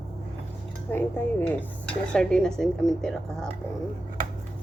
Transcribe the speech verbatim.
Kain tayo guys. May sardinas din kami tira kahapon.